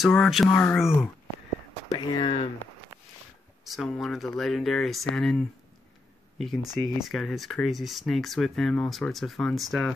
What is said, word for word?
Orochimaru! Bam! So one of the legendary Sannin, you can see he's got his crazy snakes with him, all sorts of fun stuff.